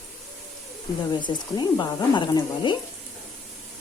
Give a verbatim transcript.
ఇలా వేసేసుకుని బాగా మరగనివ్వాలి.